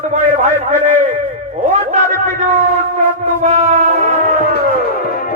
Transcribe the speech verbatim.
ভাইয়ের ছেলে ও তার পিছু